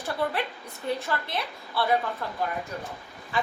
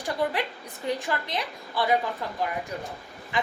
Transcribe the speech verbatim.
চেষ্টা করবেন স্ক্রিনশট নিয়ে অর্ডার কনফার্ম করার জন্য।